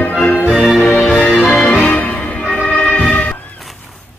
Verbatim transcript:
(no speech)